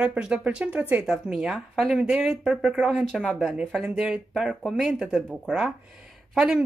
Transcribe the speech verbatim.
Për çdo pëlqen recetat mia, faleminderit për përkrohen që ma bëni, faleminderit për komentet e bukura, faleminderit